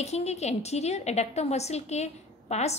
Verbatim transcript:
देखेंगे कि anterior adductor muscle के पास